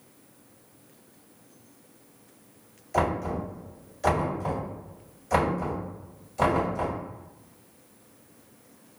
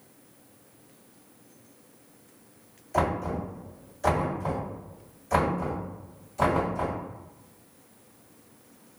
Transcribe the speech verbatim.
(no speech)